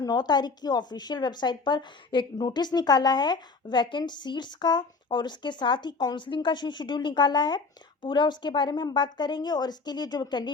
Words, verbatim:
नौ तारीख की official website पर एक नोटिस निकाला है वैकेंट सीट्स का और उसके साथ ही काउंसलिंग का शेड्यूल निकाला है। पूरा उसके बारे में हम बात करेंगे और इसके लिए जो कैंडिडेट